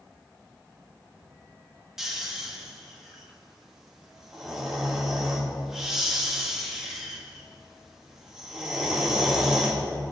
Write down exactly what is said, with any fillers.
(no speech)